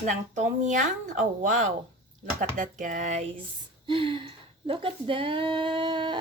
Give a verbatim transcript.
ng Tom Yum. Oh wow, look at that guys, look at that.